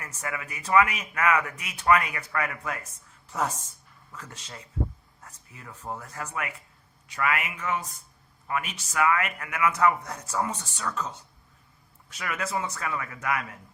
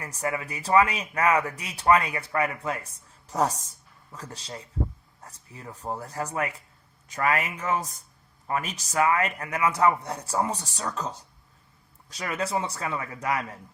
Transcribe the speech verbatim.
instead of a D twenty. No, the D twenty gets pride of place. Plus, look at the shape. That's beautiful. It has like triangles on each side, and then on top of that, it's almost a circle. Sure, this one looks kind of like a diamond.